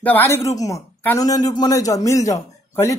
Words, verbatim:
व्यवहारिक रूप में कानूनी रूप में नहीं जाओ, मिल जाओ, कहली